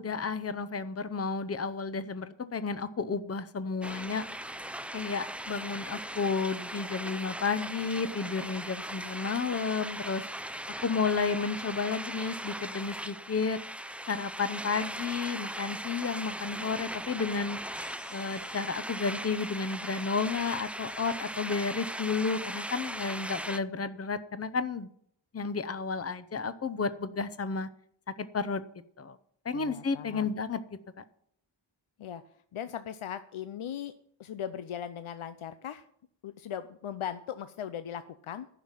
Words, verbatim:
Udah akhir November mau di awal Desember tuh pengen aku ubah semuanya, kayak bangun aku di jam lima pagi, tidurnya jam sembilan malam, terus aku mulai mencoba lagi nih sedikit demi sedikit, sarapan pagi, makan siang, makan sore, tapi dengan, eee, cara aku ganti dengan granola atau oat atau berries dulu karena kan, eee, nggak boleh berat-berat karena kan yang di awal aja aku buat begah sama sakit perut gitu. Pengen Iya, sih, pengen paham. banget gitu, Kak. Iya, dan sampai saat ini sudah berjalan dengan lancarkah? U sudah membantu maksudnya udah dilakukan?